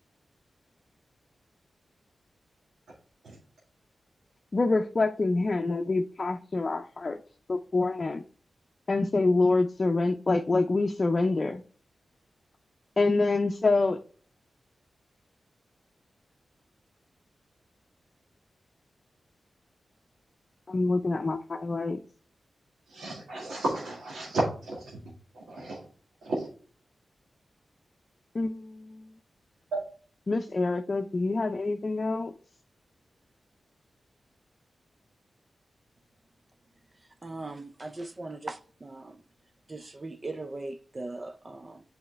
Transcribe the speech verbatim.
We're reflecting Him when we posture our hearts before Him and say, Lord, surrender, like, like we surrender. And then so I'm looking at my highlights. Miss Erica, do you have anything else? Um, I just want to just um, just reiterate the um,